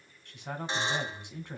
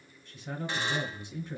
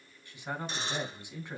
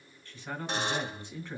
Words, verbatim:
She sat up in bed and was interested